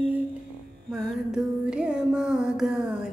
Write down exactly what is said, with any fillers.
മധുരമാകാൻ